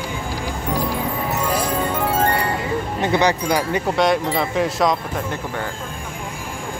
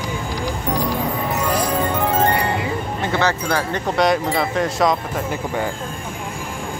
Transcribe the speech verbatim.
I'm gonna go back to that nickel bet, and we're gonna finish off with that nickel bet.